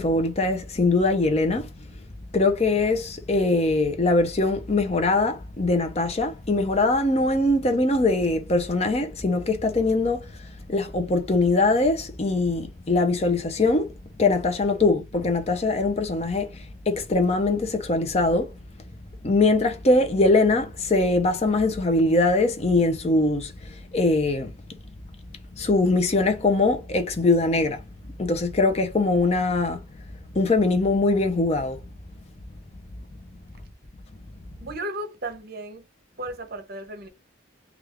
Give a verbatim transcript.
favorita es sin duda Yelena. Creo que es eh, la versión mejorada de Natasha. Y mejorada no en términos de personaje, sino que está teniendo las oportunidades y la visualización que Natasha no tuvo. Porque Natasha era un personaje extremadamente sexualizado, mientras que Yelena se basa más en sus habilidades y en sus, eh, sus misiones como ex viuda negra. Entonces creo que es como una, un feminismo muy bien jugado. Voy a también por esa parte del feminismo.